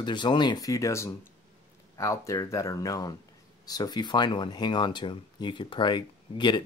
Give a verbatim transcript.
There's only a few dozen out there that are known. So if you find one, hang on to them. You could probably get it